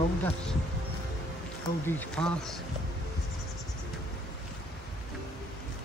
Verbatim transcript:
That's all these paths.